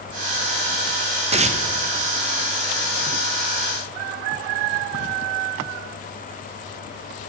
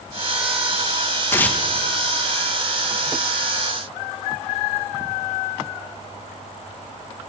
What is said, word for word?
(no speech)